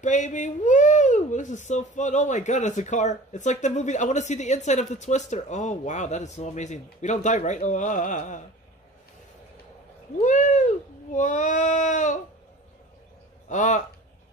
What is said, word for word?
baby. Woo! This is so fun. Oh my god, it's a car. It's like the movie. I want to see the inside of the Twister. Oh wow, that is so amazing. We don't die, right? Oh, ah, ah, ah. Woo! Wow! Uh,